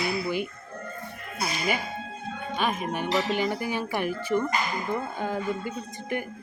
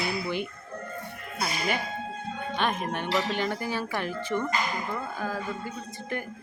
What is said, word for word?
ഞാൻ പോയി. അങ്ങനെ ആ എന്നാലും കുഴപ്പമില്ലാണ്ടൊക്കെ ഞാൻ കഴിച്ചു. അപ്പോൾ ധൃതി പിടിച്ചിട്ട്